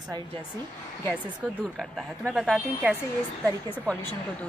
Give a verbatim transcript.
Side जैसी gases को दूर करता है। तो मैं बताती हूँ कैसे ये इस तरीके से पॉल्यूशन को दूर